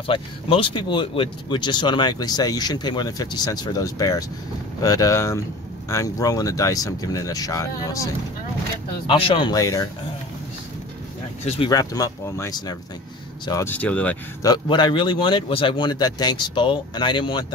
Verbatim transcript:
Like most people would would just automatically say you shouldn't pay more than fifty cents for those bears, but um, I'm rolling the dice. I'm giving it a shot, yeah, and we'll see. I don't get those. I'll bears. show them later, because uh, we wrapped them up all nice and everything. So I'll just deal with it later. The, what I really wanted was I wanted that Danks bowl, and I didn't want that.